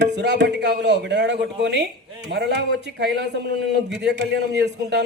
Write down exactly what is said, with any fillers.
సురాభటికావులో విడనాడగొట్టుకొని మరలా వచ్చి కైలాసంలో నిన్ను ద్వితీయ కళ్యాణం చేసుకుంటాను.